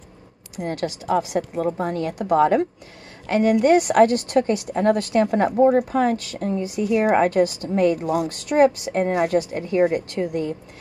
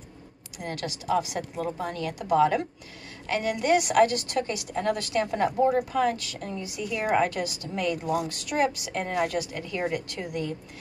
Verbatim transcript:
And then just offset the little bunny at the bottom. And then this, I just took a, another Stampin' Up! Border punch, and you see here, I just made long strips, and then I just adhered it to the